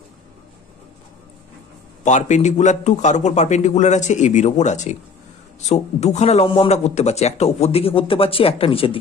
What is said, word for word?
Perpendicular to কার উপর perpendicular আছে? এ বির ওপর আছে। সো দুখানা লম্ব আমরা করতে পারছি, একটা উপর দিকে করতে পারছি, একটা নিচের দিকে